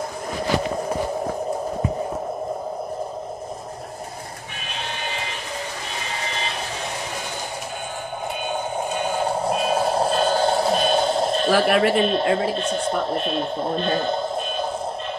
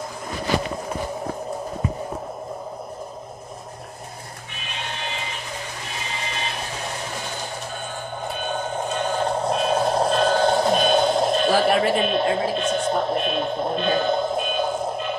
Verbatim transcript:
Look, I reckon everybody gets a spotlight on the phone here.